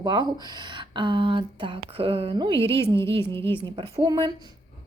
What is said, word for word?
увагу. А, так, ну і різні, різні, різні парфуми.